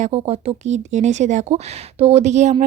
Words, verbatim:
দেখো কত কি এনেছে দেখো। তো ওদিকে আমরা